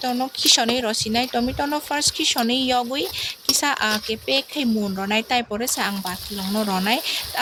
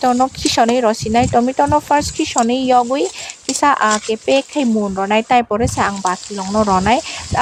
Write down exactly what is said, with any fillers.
tono kisone rosinai tomi tono first kisone yogui kisa a kepe kheimun ronai tai pore sa ang bathilong no ronai